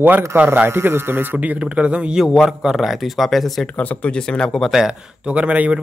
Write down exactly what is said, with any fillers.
Work कर रहा है। ठीक है दोस्तों, मैं इसको डीएक्टिवेट कर देता हूँ, ये वर्क कर रहा है। तो इसको आप ऐसे सेट कर सकते हो जैसे मैंने आपको बताया। तो अगर मेरा ये